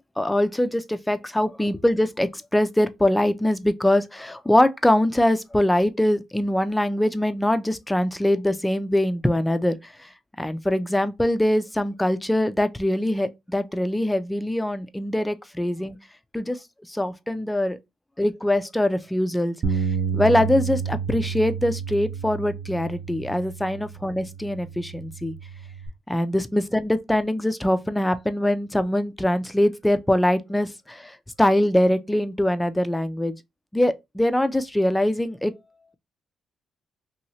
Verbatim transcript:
also just affects how people just express their politeness, because what counts as polite is in one language might not just translate the same way into another. And for example, there's some culture that really he- that really heavily on indirect phrasing to just soften the request or refusals, while others just appreciate the straightforward clarity as a sign of honesty and efficiency. And this misunderstandings just often happen when someone translates their politeness style directly into another language. They they're not just realizing it